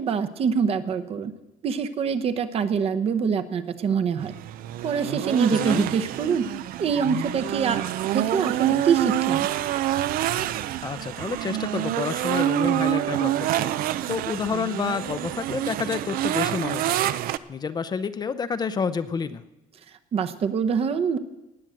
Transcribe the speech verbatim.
বা চিহ্ন ব্যবহার করুন, বিশেষ করে যেটা কাজে লাগবে বলে আপনার কাছে মনে হয়। পড়া শেষে নিজেকে জিজ্ঞেস করুন, এই অংশটা কি আ- থেকে আপনার কী শিখলেন? আচ্ছা, তাহলে চেষ্টা করব পড়ার সময় রঙিন হাইলাইট ব্যবহার করতে। তো উদাহরণ বা গল্প থাকলে দেখা যায় তথ্য বেশি মনে থাকে। নিজের বাসায় লিখলেও দেখা যায় সহজে ভুলি না। বাস্তব উদাহরণ